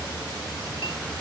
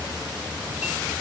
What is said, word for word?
(no speech)